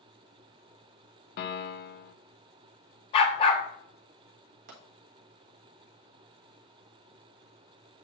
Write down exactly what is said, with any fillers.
(no speech)